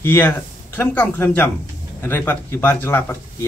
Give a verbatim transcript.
kia klem kam klem jam, henry pat kibar jelapat